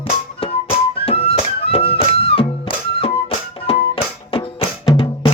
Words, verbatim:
(no speech)